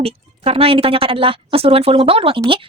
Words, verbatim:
Karena yang ditanyakan adalah keseluruhan volume bangun ruang ini,